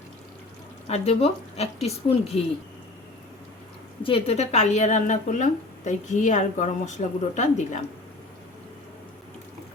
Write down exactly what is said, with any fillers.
আর দেবো এক টিস্পুন ঘি। যেহেতু এটা কালিয়া রান্না করলাম তাই ঘি আর গরম মশলা গুঁড়োটা দিলাম।